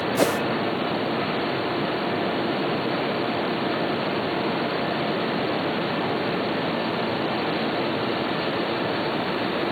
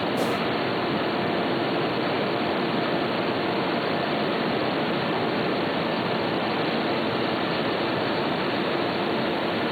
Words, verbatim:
(no speech)